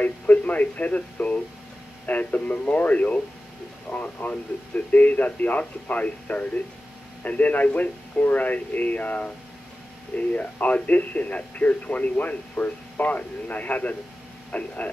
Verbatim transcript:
I put my pedestal at the memorial on, on the, the day that the Occupy started, and then I went for a, a, uh, a audition at Pier twenty-one for a spot, and I had a, an, a